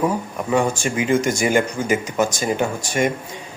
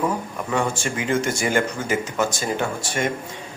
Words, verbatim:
আপনারা হচ্ছে ভিডিওতে যে ল্যাপটপটি দেখতে পাচ্ছেন এটা হচ্ছে